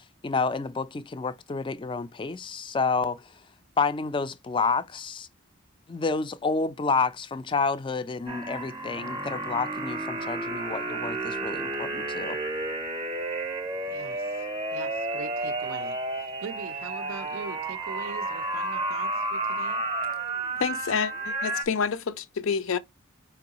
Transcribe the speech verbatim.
You know, in the book, you can work through it at your own pace. So finding those blocks, those old blocks from childhood and everything that are blocking you from charging you what you're worth is really important too. Yes, yes, great takeaway. Libby, how about you? Takeaways or final thoughts for today? Thanks, Anne. It's been wonderful to be here.